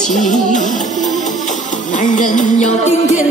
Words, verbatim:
男人要顶天